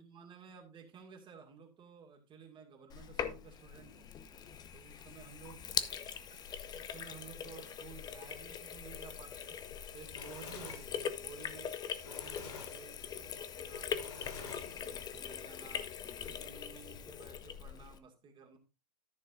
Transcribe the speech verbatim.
जमाने में अब देखे होंगे सर, हम लोग तो एक्चुअली मैं गवर्नमेंट स्कूल का स्टूडेंट हूँ, तो उस समय हम लोग उस समय हम लोग तो स्कूल बैग नहीं जा पाते थे, एक बहुत ही बोरी पढ़ना, मस्ती करना।